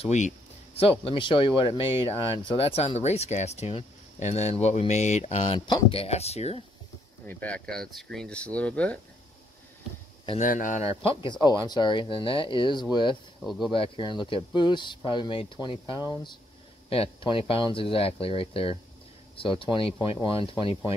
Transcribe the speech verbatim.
Sweet. So let me show you what it made on, so that's on the race gas tune, and then what we made on pump gas here. Let me back out the screen just a little bit. And then on our pump gas, oh, I'm sorry, then that is with, we'll go back here and look at boost, probably made twenty pounds. Yeah, twenty pounds exactly right there. So twenty point one, twenty point